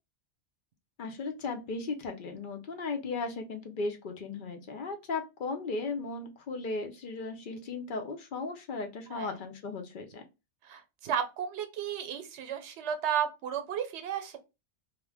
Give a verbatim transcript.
আসলে চাপ বেশি থাকলে নতুন আইডিয়া আসা কিন্তু বেশ কঠিন হয়ে যায়, আর চাপ কমলে মন খুলে সৃজনশীল চিন্তা ও সমস্যার একটা হ্যাঁ। সমাধান সহজ হয়ে যায়। চাপ কমলে কি এই সৃজনশীলতা পুরোপুরি ফিরে আসে?